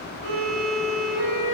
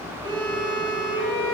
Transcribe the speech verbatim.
(no speech)